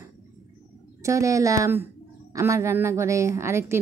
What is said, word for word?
চলে এলাম আমার রান্নাঘরে আরেকটি